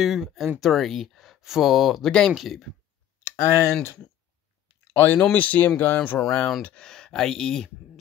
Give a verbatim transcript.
two and three for the GameCube. And I normally see them going for around eighty,